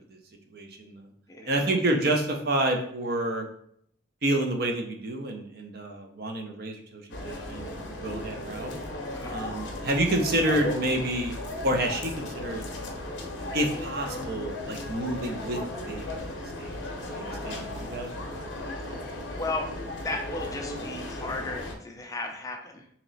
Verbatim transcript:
for this situation, uh, and I think you're justified for feeling the way that you do and and, uh, wanting to raise your children and go that route. Um, have you considered maybe or has she considered, if possible, like, moving with the baby to the States? You know, staying with you guys? Well, that will just be harder to have happen.